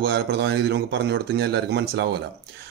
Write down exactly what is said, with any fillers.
ഉപകാരപ്രദമായ രീതിയിൽ നമുക്ക് പറഞ്ഞു കൊടുത്തു കഴിഞ്ഞാൽ എല്ലാവർക്കും മനസ്സിലാവുമല്ലോ.